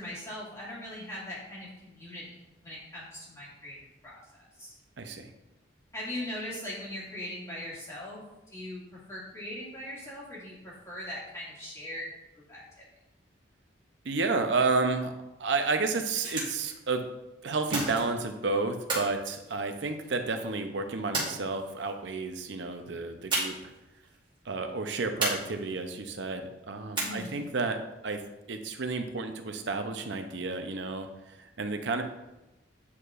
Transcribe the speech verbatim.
myself, I don't really have that kind of community when it comes to my creative process. I see. Have you noticed, like, when you're creating by yourself, do you prefer creating by yourself, or do you prefer that kind of shared group activity? Yeah, um, I, I guess it's it's a healthy balance of both, but I think that definitely working by myself outweighs, you know, the the group uh, or shared productivity, as you said. Um, I think that I it's really important to establish an idea, you know, and the kind of